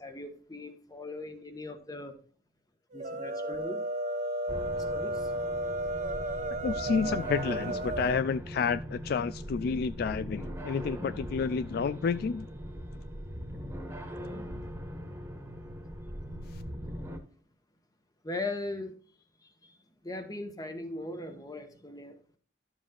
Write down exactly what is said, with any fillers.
Have you been following any of the international stories? I've seen some headlines, but I haven't had a chance to really dive in. Anything particularly groundbreaking? Well, they have been finding more and more exponential.